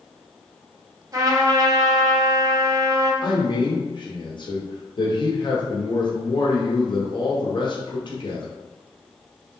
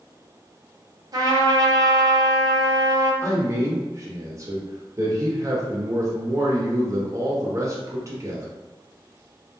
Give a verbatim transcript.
"I mean," she answered, "that he'd have been worth more to you than all the rest put together."